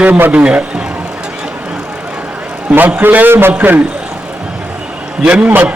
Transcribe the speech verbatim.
மாட்டீங்க. மக்களே மக்கள், என் மக்கள்.